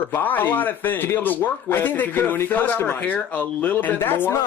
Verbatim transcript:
body a lot of things. to be able to work with. I think they could have filled out her hair a little bit more.